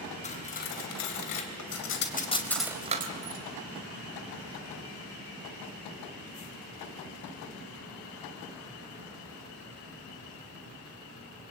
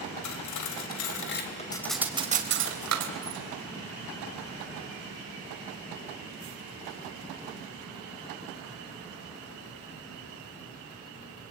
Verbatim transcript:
(no speech)